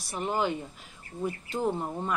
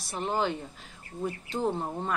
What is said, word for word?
البصلايه والتومه ومع